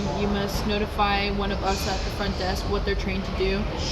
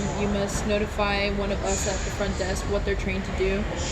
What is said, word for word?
You must notify one of us at the front desk what they're trained to do.